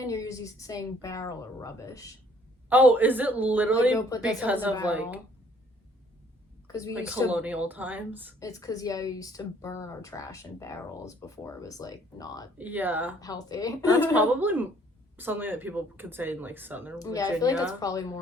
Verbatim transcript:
And you're usually saying barrel or rubbish. Oh, is it literally like, because of barrel. like... Cause we like used colonial to, times? It's because, yeah, we used to burn our trash in barrels before it was, like, not yeah. healthy. That's probably something that people could say in, like, Southern Virginia. Yeah, I feel like that's probably more